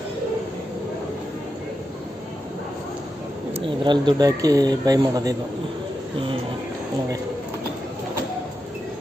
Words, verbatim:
ಇದರಲ್ಲಿ ದುಡ್ಡು ಹಾಕಿ ಬೈ ಮಾಡೋದಿದು. ಹ್ಞೂ ನೋಡಿ.